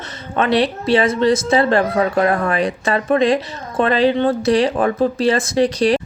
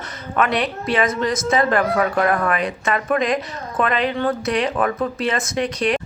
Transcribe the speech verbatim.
অনেক পেঁয়াজ বেরেস্তার ব্যবহার করা হয়। তারপরে কড়াইয়ের মধ্যে অল্প পেঁয়াজ রেখে